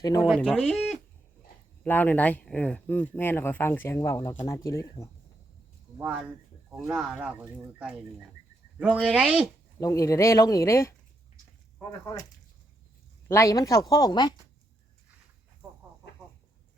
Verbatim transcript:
เป็นโน่นี่บ่ลาวนี่ได้เออแม่เราไปฟังเสียงเว้าเราก็น่าจิริตบ้านของหน้าเราก็อยู่ใกล้นี่ลงอีกไหนลงอีกเด้ลงอีกเด้เข้าไปเข้าไปไล่มันเข้าคอกไหม